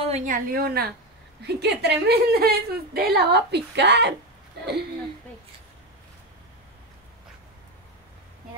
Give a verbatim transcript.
Doña Leona, ay, qué tremenda es usted, la va a picar. No, no,